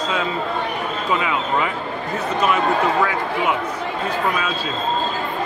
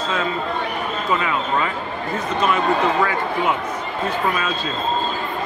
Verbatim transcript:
Um, gone out, right? Here's the guy with the red gloves. He's from our gym.